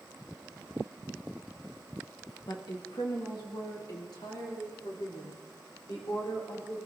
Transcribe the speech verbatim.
But if criminals were entirely forbidden, the order of the